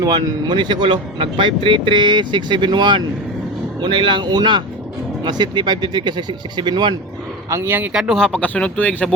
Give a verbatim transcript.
Muna siya kulo, nag five three three six seven one. Muna ilang una, masit ni five three three six seven one. Ang iyang ikaduha pagkasunod tuig sa